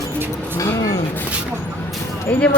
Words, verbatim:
এই যে